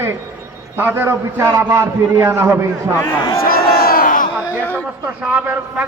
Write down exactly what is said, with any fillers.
তাদেরও বিচার আবার ফিরিয়ে আনা হবে ইনশাআল্লাহ। আর যে সমস্ত সাহাবের